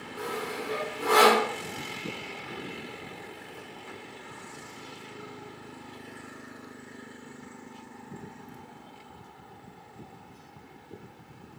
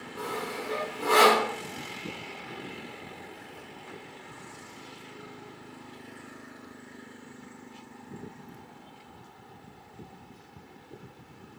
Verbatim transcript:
(no speech)